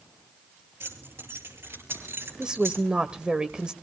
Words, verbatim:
This was not very considerate.